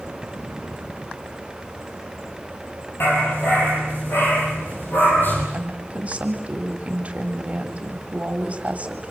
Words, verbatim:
And somebody in Trinidad who always has